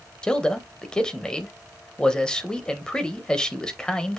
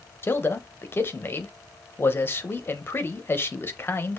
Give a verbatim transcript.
Tilda, the kitchen maid, was as sweet and pretty as she was kind.